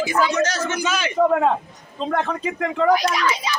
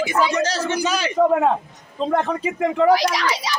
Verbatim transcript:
তোমরা এখন কীর্তন করো।